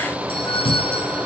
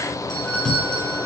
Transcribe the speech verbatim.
(no speech)